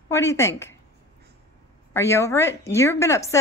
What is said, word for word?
What do you think? Are you over it? You've been upset